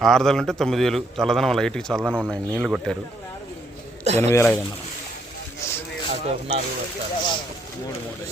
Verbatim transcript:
ఆరుదలు ఉంటే తొమ్మిది వేలు చల్లదనం లైట్కి చల్లదనం ఉన్నాయి నీళ్ళు కొట్టారు ఎనిమిది వేల ఐదు వందలు